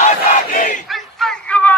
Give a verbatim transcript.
आजादी